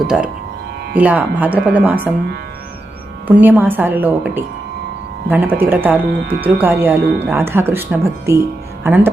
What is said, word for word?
అవుతారు. ఇలా భాద్రపద మాసం పుణ్యమాసాలలో ఒకటి. గణపతి వ్రతాలు, పితృకార్యాలు, రాధాకృష్ణ భక్తి, అనంత